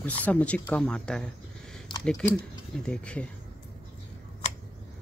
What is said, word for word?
गुस्सा मुझे कम आता है, लेकिन ये देखिए